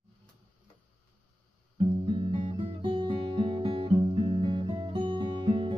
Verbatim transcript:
(no speech)